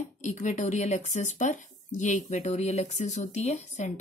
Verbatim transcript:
equatorial axis पर, ये equatorial axis होती है, सेंटर